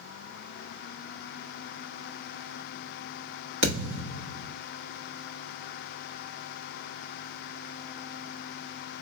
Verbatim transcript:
(no speech)